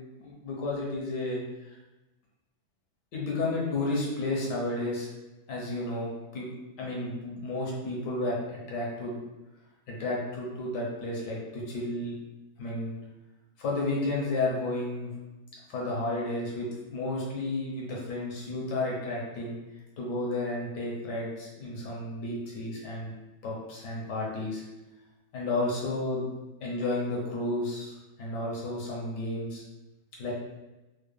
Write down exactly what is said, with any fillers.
because it is a it become a tourist place nowadays. As you know, peop- I mean, most people were attracted attracted to that place, like to chill. I mean, for the weekends they are going for the holidays with mostly with the friends. Youth are attracting to go there and take rides in some beaches and pubs and parties, and also enjoying the cruise and also some games like